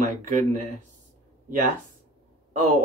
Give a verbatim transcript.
My goodness. Yes? Oh.